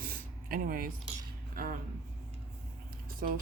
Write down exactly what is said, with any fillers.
anyways, um, so